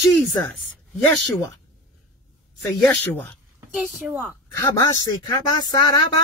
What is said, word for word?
Jesus. Yeshua. Say Yeshua. Yeshua. Kabase, kabasaraba.